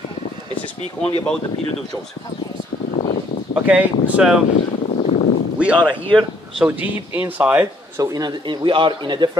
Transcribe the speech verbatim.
It's to speak only about the period of Joseph. Okay, so we are here, so deep inside, so in a, in, we are in a different